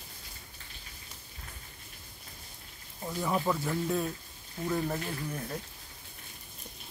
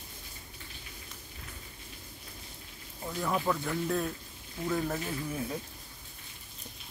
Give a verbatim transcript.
और यहाँ पर झंडे पूरे लगे हुए हैं।